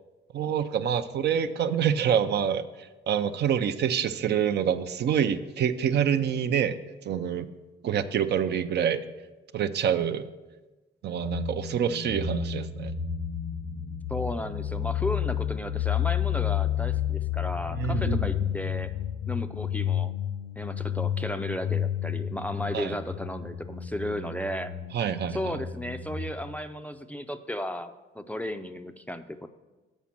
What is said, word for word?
そうですか、まあ、それ考えたら、まあ、あの、カロリー摂取するのがもうすごい手、手軽にね、そのごひゃくキロカロリーぐらい取れちゃうのはなんか恐ろしい話ですね。そうなんですよ。まあ、不運なことに私甘いものが大好きですかうら、カフェとか行っん。て飲むコーヒーも、ね、まあ、ちょっとキャラメルラテだったり、まあ、甘いデザート頼んだりとかもするので、はいはいはいはい。そうですね。そういう甘いもの好きにとっては、トレーニングの期間ってこ